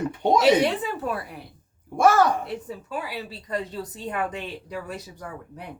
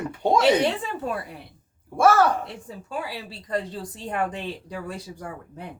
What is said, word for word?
important. It is important. Why? It's important because you'll see how they their relationships are with men.